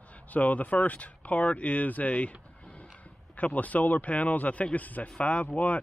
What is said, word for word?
So the first part is a couple of solar panels. I think this is a five watt